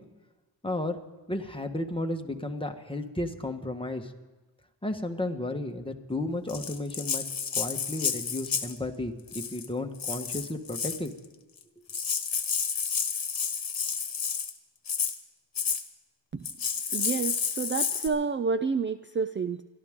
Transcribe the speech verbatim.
Or will hybrid models become the healthiest compromise? I sometimes worry that too much automation might quietly reduce empathy if we don't consciously protect it. Yes, so that's uh, worry makes a sense.